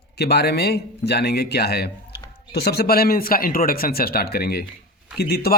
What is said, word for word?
के बारे में जानेंगे क्या है। तो सबसे पहले हम इसका इंट्रोडक्शन से स्टार्ट करेंगे कि दित्वा